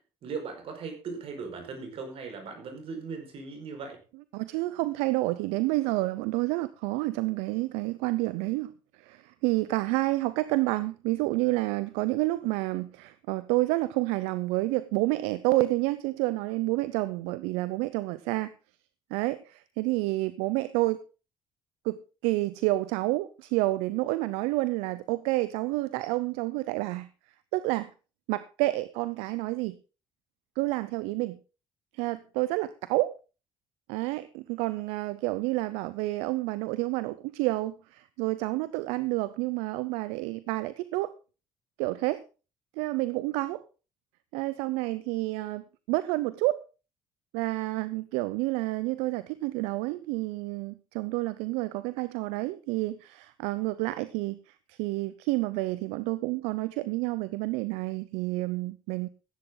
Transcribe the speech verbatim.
Liệu bạn có thay tự thay đổi bản thân mình không hay là bạn vẫn giữ nguyên suy nghĩ như vậy? Có chứ, không thay đổi thì đến bây giờ là bọn tôi rất là khó ở trong cái cái quan điểm đấy rồi. Thì cả hai học cách cân bằng, ví dụ như là có những cái lúc mà, ờ, tôi rất là không hài lòng với việc bố mẹ tôi thôi nhé chứ chưa nói đến bố mẹ chồng, bởi vì là bố mẹ chồng ở xa. Đấy, thế thì bố mẹ tôi cực kỳ chiều cháu, chiều đến nỗi mà nói luôn là "Ô kê, cháu hư tại ông, cháu hư tại bà." Tức là mặc kệ con cái nói gì, cứ làm theo ý mình. Thế là tôi rất là cáu. Đấy, còn, ờ, kiểu như là, bảo về ông bà nội thì ông bà nội cũng chiều, rồi cháu nó tự ăn được nhưng mà ông bà lại bà lại thích đút, kiểu thế. Thế là mình cũng cáu. Thế sau này thì, ờ, bớt hơn một chút. Và, kiểu như là, như tôi giải thích ngay từ đầu ấy, thì chồng tôi là cái người có cái vai trò đấy. Thì, ờ, ngược lại thì thì khi mà về thì bọn tôi cũng có nói chuyện với nhau về cái vấn đề này, thì, ừm, mình